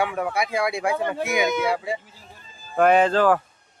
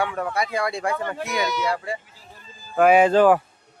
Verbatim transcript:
ગામડામાં કાઠિયાવાડી ભાષામાં ખીર કે આપણે તો એ જો